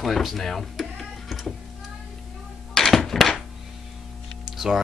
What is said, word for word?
clips now. Sorry.